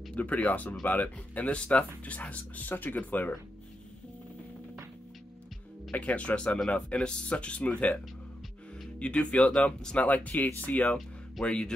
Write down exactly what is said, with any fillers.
They're pretty awesome about it. And this stuff just has such a good flavor. I can't stress that enough. And it's such a smooth hit. You do feel it though. It's not like T H C O where you just